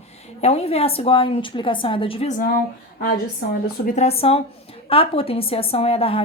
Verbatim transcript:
É o inverso, igual a multiplicação é da divisão, a adição é da subtração, a potenciação é da